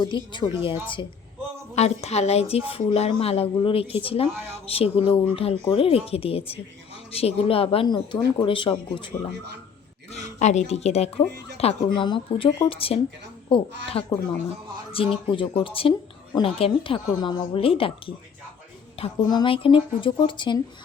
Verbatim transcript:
ওদিক ছড়িয়ে আছে। আর থালায় যে ফুল আর মালাগুলো রেখেছিলাম সেগুলো উল্টাল করে রেখে দিয়েছে, সেগুলো আবার নতুন করে সব গুছোলাম। আর এদিকে দেখো ঠাকুর মামা পুজো করছেন। ও ঠাকুর মামা যিনি পুজো করছেন ওনাকে আমি ঠাকুর মামা বলেই ডাকি। ঠাকুর মামা এখানে পুজো করছেন